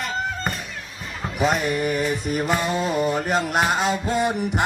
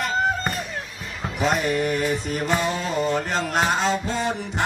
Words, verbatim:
คอยสิเว้าเรื่องราวพ้น